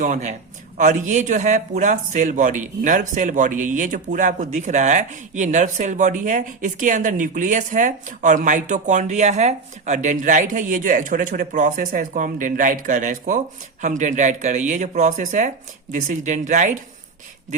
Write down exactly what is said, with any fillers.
Zone है। और ये जो है पूरा cell body, nerve cell body है। ये जो पूरा आपको दिख रहा है ये नर्व सेल बॉडी है। इसके अंदर न्यूक्लियस है और माइटोकॉन्ड्रिया है और डेंड्राइट है। ये जो छोटे छोटे प्रोसेस है इसको हम डेंड्राइट कर रहे हैं, इसको हम डेंड्राइट कर रहे हैं। ये जो प्रोसेस है दिस इज डेंड्राइट।